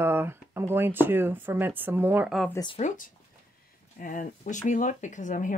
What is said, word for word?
Uh, I'm going to ferment some more of this fruit. And wish me luck because I'm here.